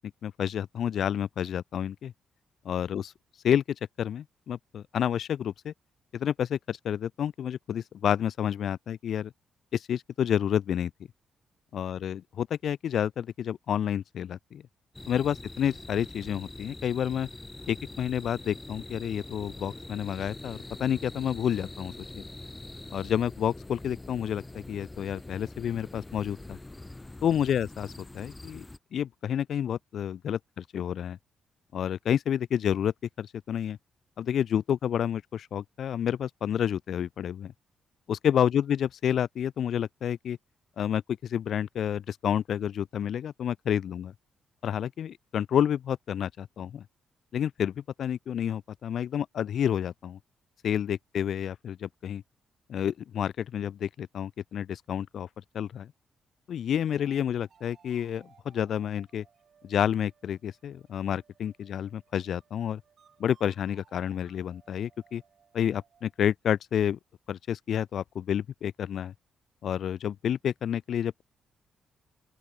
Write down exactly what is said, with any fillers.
Technique में फँस जाता हूँ, जाल में फँस जाता हूँ इनके और उस सेल के चक्कर में मैं प अनावश्यक रूप से इतने पैसे खर्च कर देता हूँ कि मुझे खुद ही स बाद में समझ में आता है कि यार इस चीज़ की तो ज़रूरत भी नहीं थी। और होता क्या है कि ज़्यादातर देखिए जब ऑनलाइन सेल आती है, तो मेरे पास इतनी सारी चीज़ें होती हैं, कई बार मैं एक एक महीने बाद देखता हूँ कि अरे ये तो बॉक्स मैंने मँगाया था और पता नहीं क्या था मैं भूल जाता हूँ सोचिए। और जब मैं बॉक्स खोल के देखता हूँ मुझे लगता है कि ये तो यार पहले से भी मेरे पास मौजूद था। तो मुझे एहसास होता है कि ये कहीं न कहीं बहुत गलत खर्चे हो रहे हैं और कहीं से भी देखिए ज़रूरत के खर्चे तो नहीं है। अब देखिए जूतों का बड़ा मुझको शौक था, अब मेरे पास पंद्रह जूते अभी पड़े हुए हैं। उसके बावजूद भी जब सेल आती है तो मुझे लगता है कि अ, मैं कोई किसी ब्रांड का डिस्काउंट पे अगर जूता मिलेगा तो मैं खरीद लूँगा। और हालाँकि कंट्रोल भी बहुत करना चाहता हूँ मैं, लेकिन फिर भी पता नहीं क्यों नहीं हो पाता। मैं एकदम अधीर हो जाता हूँ, सेल देखते हुए या फिर जब कहीं अ, मार्केट में जब देख लेता हूँ कि इतने डिस्काउंट का ऑफ़र चल रहा है, तो ये मेरे लिए मुझे लगता है कि बहुत ज़्यादा मैं इनके जाल में एक तरीके से अ, मार्केटिंग के जाल में फँस जाता हूँ और बड़ी परेशानी का कारण मेरे लिए बनता है ये क्योंकि भई आपने क्रेडिट कार्ड से परचेज़ किया है तो आपको बिल भी पे करना है और जब बिल पे करने के लिए जब